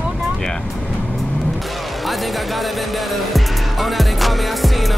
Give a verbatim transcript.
Yeah. I think I got it vendetta. On that and call me, I seen him.